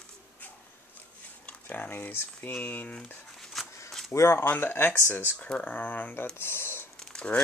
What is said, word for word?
Danny's Fiend. We are on the X's. Uh, that's great.